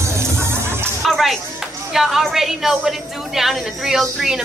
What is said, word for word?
All right, y'all already know what it do down in the three oh three in the